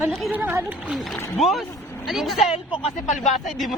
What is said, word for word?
Nakita ng halot ko. Boss! Yung cellphone kasi palibasa, hindi mo